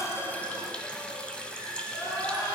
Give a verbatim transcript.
(no speech)